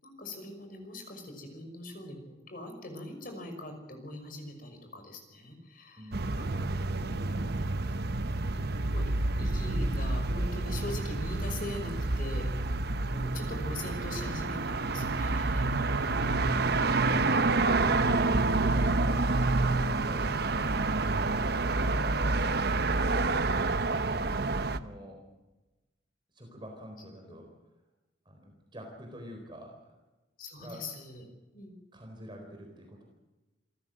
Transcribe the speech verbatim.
なんかそれもね、もしかして自分の性に本当は合ってないんじゃないかって思い始めたりとかですね。うん、意義が本当に正直見出せなくて、うんちょっとぼー然とし始めたんですね。職場環境だとあのギャップというかそうです。うん、感じられてるっていうこと